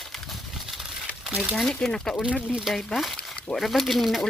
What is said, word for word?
May gani kay nakaunod ni day ba? Wala ba gini na